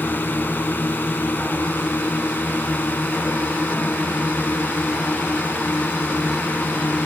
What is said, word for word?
(no speech)